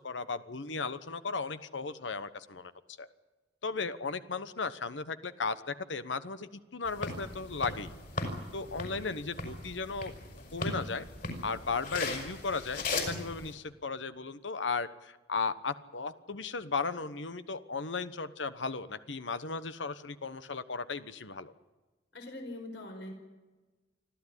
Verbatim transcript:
করা বা ভুল নিয়ে আলোচনা করা অনেক সহজ হয় আমার কাছে মনে হচ্ছে। তবে অনেক মানুষ না সামনে থাকলে কাজ দেখাতে মাঝে, মাঝে একটু নার্ভাসনেস তো লাগেই। তো অনলাইনে নিজের গতি যেন কমে না যায় আর বারবার রিভিউ করা যায় সেটা কিভাবে নিশ্চিত করা যায় বলুন তো? আর আ আত্ম আত্মবিশ্বাস বাড়ানো নিয়মিত অনলাইন চর্চা ভালো নাকি মাঝে, মাঝে সরাসরি কর্মশালা করাটাই বেশি ভালো? আসলে নিয়মিত অনলাইন